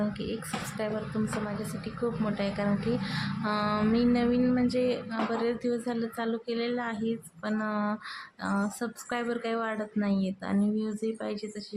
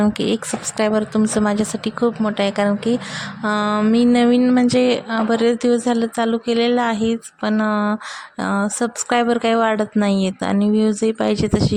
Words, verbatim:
कारण की एक सबस्क्रायबर तुमचं माझ्यासाठी खूप मोठं आहे, कारण की मी नवीन म्हणजे बरेच दिवस झालं चालू केलेलं आहेच, पण सबस्क्रायबर काही वाढत नाही आहेत आणि व्ह्यूजही पाहिजे तशी